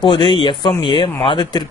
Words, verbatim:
இப்போது F M A மாதத்திற்கு